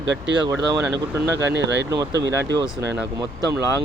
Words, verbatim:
గట్టిగా కొడదామని అనుకుంటున్నా కానీ రైడ్లు మొత్తం ఇలాంటివి వస్తున్నాయి నాకు. మొత్తం లాంగ్